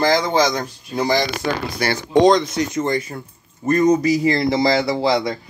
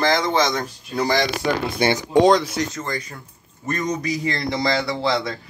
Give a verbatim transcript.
No matter the weather, no matter the circumstance or the situation, we will be here no matter the weather.